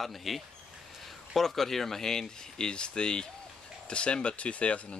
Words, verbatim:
Here. What I've got here in my hand is the December two thousand